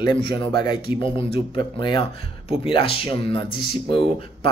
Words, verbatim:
L'aime jeune bagay qui bon pour me dire peuple moyen population nan d'ici